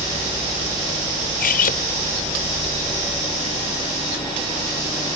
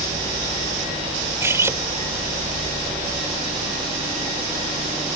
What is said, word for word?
(no speech)